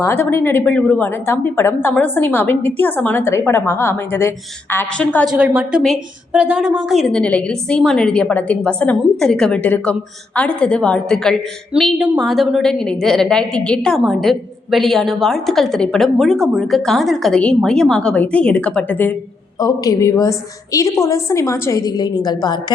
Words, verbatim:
மாதவனின் நடிப்பில் உருவான தம்பி படம் தமிழ் சினிமாவின் வித்தியாசமான திரைப்படமாக அமைந்தது. ஆக்ஷன் காட்சிகள் மட்டுமே பிரதானமாக இருந்த நிலையில் சீமான் எழுதிய படத்தின் வசனமும் தெரிவிக்கப்பட்டிருக்கும். அடுத்தது வாழ்த்துக்கள். மீண்டும் மாதவனுடன் இணைந்து இரண்டாயிரத்தி எட்டாம் ஆண்டு வெளியான வாழ்த்துக்கள் திரைப்படம் முழுக்க முழுக்க காதல் கதையை மையமாக வைத்து எடுக்கப்பட்டது. ஓகே வியூவர்ஸ், இது போல சினிமா செய்திகளை நீங்கள் பார்க்க